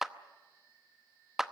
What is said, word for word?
(no speech)